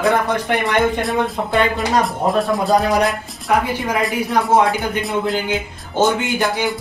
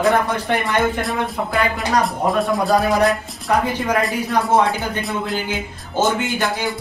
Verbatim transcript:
अगर आप first time आए हो चैनल में तो सब्सक्राइब करना, बहुत अच्छा मजा आने वाला है। काफी अच्छी वैरायटी इसमें आपको आर्टिकल देखने को मिलेंगे और भी जाके